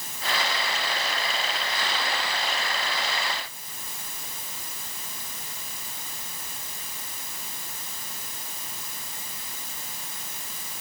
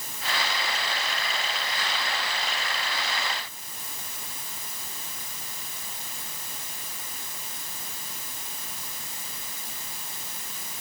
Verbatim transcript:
(no speech)